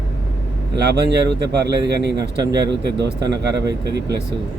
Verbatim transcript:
లాభం జరిగితే పర్లేదు, కానీ నష్టం జరిగితే దోస్తాన ఖరాబ్ అవుతుంది, ప్లస్